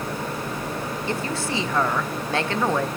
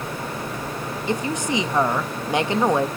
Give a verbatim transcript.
If you see her, make a noise.